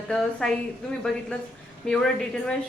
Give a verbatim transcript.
तर साई तुम्ही बघितलंच, मी एवढं डिटेलमध्ये